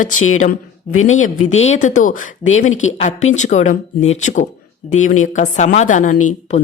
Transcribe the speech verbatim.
చేయడం, వినయ విధేయతతో దేవునికి అర్పించుకోవడం నేర్చుకో. దేవుని యొక్క సమాధానాన్ని పొందు.